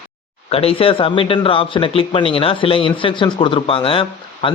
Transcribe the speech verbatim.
கடைசியாக சப்மிட்ன்ற ஆப்ஷனை கிளிக் பண்ணிங்கன்னா சில இன்ஸ்ட்ரக்ஷன்ஸ் கொடுத்துருப்பாங்க. அந்த